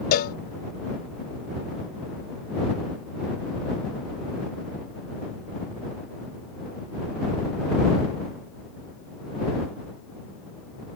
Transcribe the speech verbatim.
(no speech)